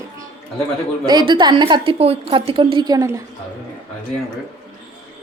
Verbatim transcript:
ഇത് തന്നെ കത്തി പോയി കത്തിക്കൊണ്ടിരിക്കുകയാണല്ലോ.